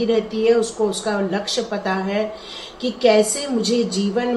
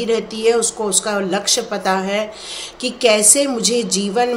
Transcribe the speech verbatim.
रहती है, उसको उसका लक्ष्य पता है कि कैसे मुझे जीवन